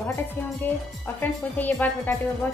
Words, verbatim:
बहुत अच्छे होंगे। और फ्रेंड्स मुझे ये बात बताते हुए बहुत